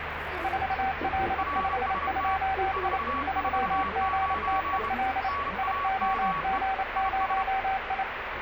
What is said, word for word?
(no speech)